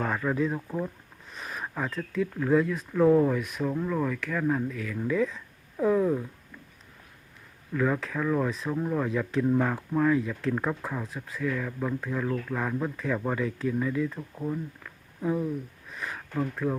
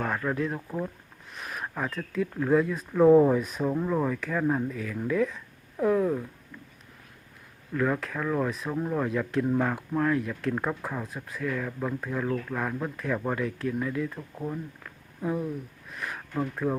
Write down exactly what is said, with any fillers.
บาทละเด้ทุกคนอาจจะติดเหลืออยู่ลอยสองลอยแค่นั้นเองเด้เออเหลือแค่ลอยสองลอยอยากกินหมากไม้อยากกินกับข้าวแซ่บๆบางเทื่อลูกหลานเพิ่นแทบบ่ได้กินนะเด้ทุกคนเออบางเทื่อ